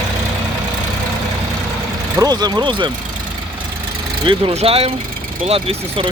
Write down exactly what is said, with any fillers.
Грузим, грузим. Відгружаємо. Була двісті сорок